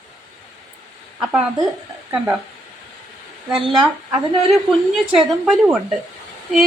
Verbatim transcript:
അപ്പം അത് കണ്ടോ, ഇതെല്ലാം അതിനൊരു കുഞ്ഞു ചെതുമ്പലും ഉണ്ട്. ഈ